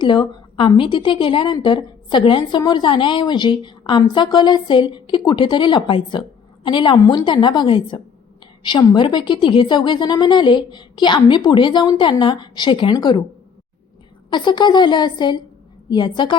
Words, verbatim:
सांगितलं, आम्ही तिथे गेल्यानंतर सगळ्यांसमोर जाण्याऐवजी आमचा कल असेल की कुठेतरी लपायचं आणि लांबून त्यांना बघायचं. शंभरपैकी तिघे चौघे जण म्हणाले की आम्ही पुढे जाऊन त्यांना शेकहँड करू. असं का झालं असेल? याचं